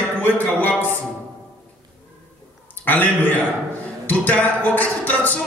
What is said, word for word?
kuweka wakfu. Haleluya. Tuta wakati tutasoma